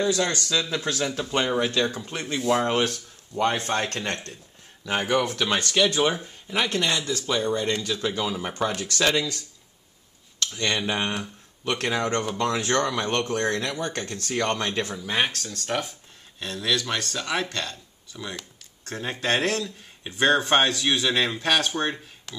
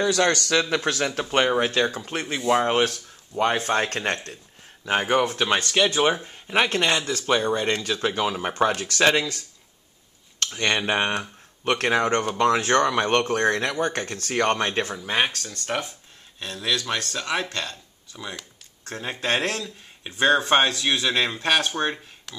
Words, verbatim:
There's our Sydna Presenter player right there, completely wireless, Wi-Fi connected. Now I go over to my scheduler, and I can add this player right in just by going to my project settings. And uh, looking out over Bonjour on my local area network, I can see all my different Macs and stuff. And there's my iPad. So I'm going to connect that in. It verifies username and password.